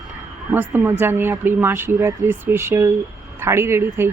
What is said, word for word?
મસ્ત મજાની આપણી મહાશિવરાત્રિ સ્પેશિયલ થાળી રેડી થઈ